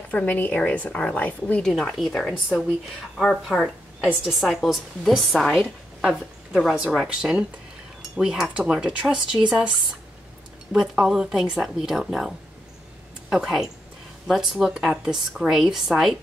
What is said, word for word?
for many areas in our life, we do not either. And so we are part as disciples this side of the resurrection. We have to learn to trust Jesus with all of the things that we don't know. Okay, let's look at this grave site.